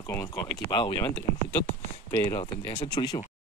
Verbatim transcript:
con, con equipado, obviamente, yo no soy tonto, pero tendría que ser chulísimo.